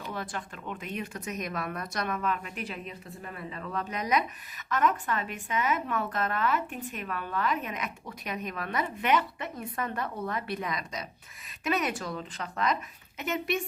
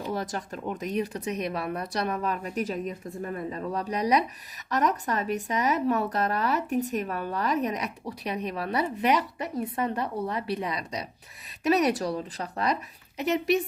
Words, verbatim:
olacaqdır. Orada yırtıcı heyvanlar, canavar və digər yırtıcı məməlilər ola bilərlər. Araq sahibi isə malqara, dinc heyvanlar, yəni ət, ot yeyən heyvanlar və yaxud da insan da ola bilərdi. Demək necə olurdu uşaqlar? Əgər biz